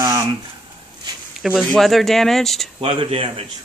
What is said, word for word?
Um, it was we, weather damaged? Weather damaged.